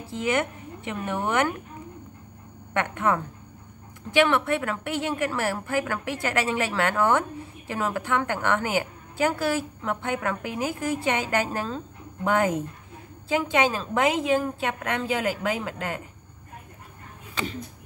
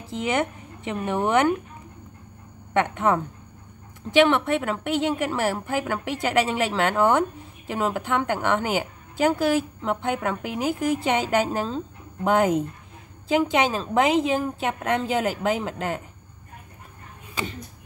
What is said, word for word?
chia chấm nón bạ thòm chân một phây bầm pi dân kết mở một phây bầm pi chạy đại nhân lệnh mãn ón chấm nón bạ thòm tặng ở nè chân cứ một phây bầm pi ní cứ chạy đại nắng bay chân chạy nắng bay dân chập ram do lệnh bay mặt đạ